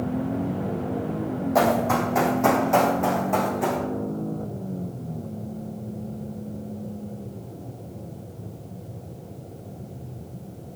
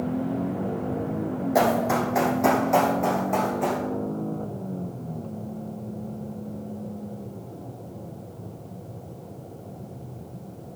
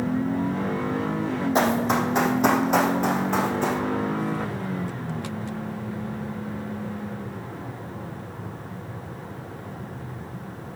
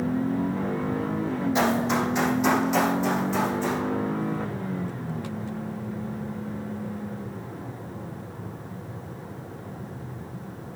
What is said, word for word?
(no speech)